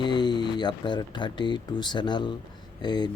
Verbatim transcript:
এই আপনার thirty to channel এই